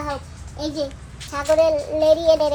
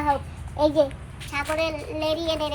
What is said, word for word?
এই যে সাগরের লেরি এনে